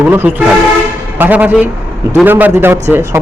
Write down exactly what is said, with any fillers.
গুলো সুস্থ থাকবে। পাশাপাশি দুই নম্বর যেটা হচ্ছে